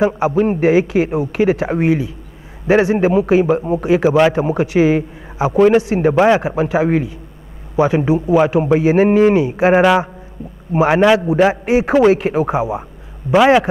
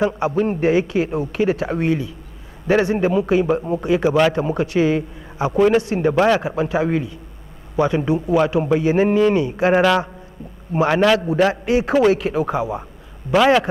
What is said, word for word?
kan abin da yake dauke da ta'wili. Darasin da muka yi ya gabata muka ce akwai nassin da baya karban ta'wili, wato wato bayyananne ne karara, ma'ana guda ɗaya kawai yake daukawa, baya